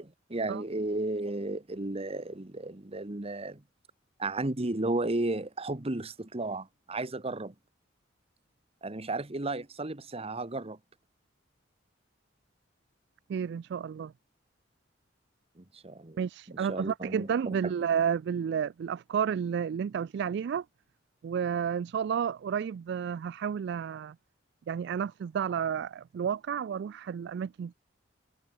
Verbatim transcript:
يعني اه. آه، ال ال ال ال عندي اللي هو ايه حب الاستطلاع، عايز اجرب. انا مش عارف ايه اللي هيحصل لي بس هجرب. خير ان شاء الله. ان شاء الله. ماشي، ان انا شاء اتبسطت الله. جدا بال... بال... بالافكار اللي, اللي انت قلت لي عليها، وان شاء الله قريب آه، هحاول آه، يعني انفذ ده على في الواقع واروح الاماكن دي.